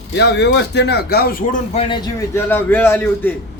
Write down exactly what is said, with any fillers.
या व्यवस्थेनं गाव सोडून पळण्याची त्याला वेळ आली होती.